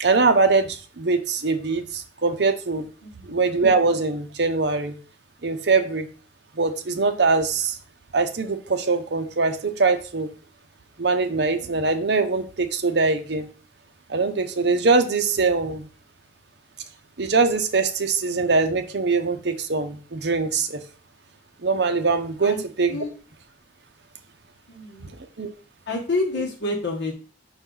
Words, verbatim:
I know I've added weight a bit compared to where the way I was in January, in February, but it's not as I still do portion control. I still try to manage my eating, and I do not even take soda again. I don't take soda. It's just this um it's just this festive season that is making me even take some drinks. If normally if I'm going I to take think I think this weight of it